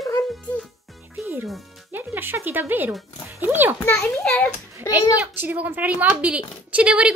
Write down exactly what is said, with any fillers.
È vero, li ha rilasciati davvero. È mio. No, è mio. È mio. Ci devo comprare i mobili. Ci devo